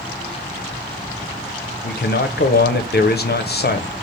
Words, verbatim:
We cannot go on if there is not sun.